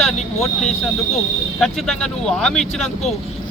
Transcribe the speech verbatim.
నీకు ఓట్లు వేసినందుకు ఖచ్చితంగా నువ్వు హామీ ఇచ్చినందుకు